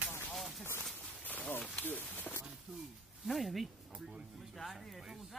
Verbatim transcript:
Oh, shit. No, ya vi.